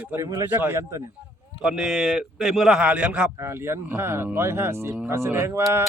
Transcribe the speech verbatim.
ได้มือละจักเหรียญตัวนี้ตอนนี้ได้มือละห้าเหรียญครับห้าเหรียญห้าร้อยห้าสิบแสดงว่า